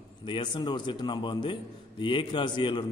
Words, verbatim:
இந்த S என்ற ஒரு செட் நம்ம வந்து இந்த A கிராஸ் A